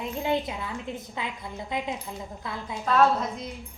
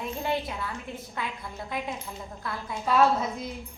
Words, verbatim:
हिला विचारा आम्ही त्या दिवशी काय खाल्लं, काय काय खाल्लं, काल काय पावभाजी